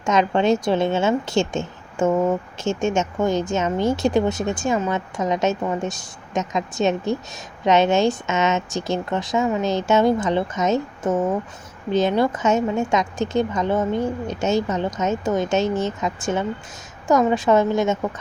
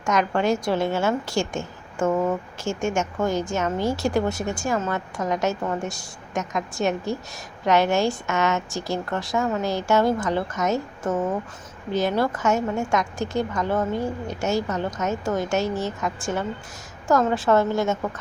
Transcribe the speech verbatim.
তারপরে চলে গেলাম খেতে। তো খেতে দেখো এই যে আমি খেতে বসে গেছি, আমার থালাটাই তোমাদের দেখাচ্ছি আর কি। ফ্রাইড রাইস আর চিকেন কষা, মানে এটা আমি ভালো খাই, তো বিরিয়ানিও খাই, মানে তার থেকে ভালো আমি এটাই ভালো খাই, তো এটাই নিয়ে খাচ্ছিলাম। তো আমরা সবাই মিলে দেখো